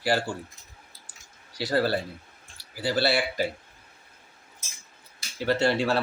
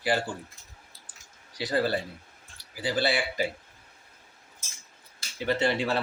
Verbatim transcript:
Care করি, শেষ হয় বেলায় নেই, এদের বেলায় একটাই। এবার তো ডিম